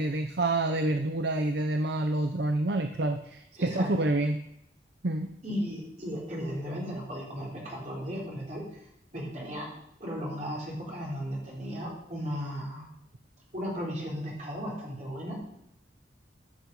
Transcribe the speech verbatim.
deja de verdura y de demás los otros animales, claro. Sí, está súper bien. Mm. Y, y evidentemente no podéis comer pescado todos los días porque tal, pero tenía prolongadas épocas en donde tenía una, una provisión de pescado bastante buena.